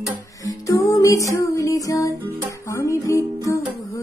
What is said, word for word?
তুমি ছুঁলে জল আমি বৃত্ত